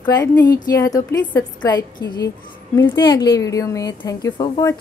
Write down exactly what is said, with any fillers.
Subscribe नहीं किया है तो प्लीज़ सब्सक्राइब कीजिए। मिलते हैं अगले वीडियो में। Thank you for watching.